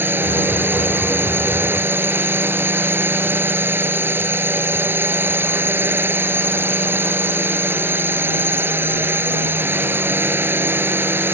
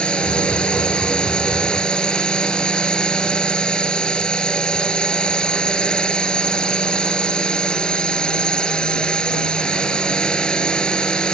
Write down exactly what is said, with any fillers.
(no speech)